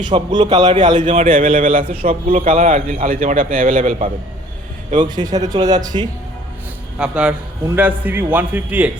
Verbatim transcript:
সবগুলো কালারই আলিজামারে অ্যাভেলেবেল আছে, সবগুলো কালার আলিজামারে আপনি অ্যাভেলেবেল পাবেন। এবং সেই সাথে চলে যাচ্ছি আপনার Honda CB one fifty x.